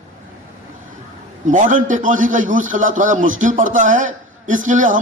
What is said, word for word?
Modern technology का use करना थोड़ा मुश्किल पड़ता है। इसके लिए हम